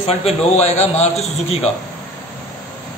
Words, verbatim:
Front पे लोगो आएगा Maruti Suzuki का।